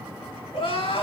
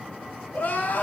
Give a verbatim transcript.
(no speech)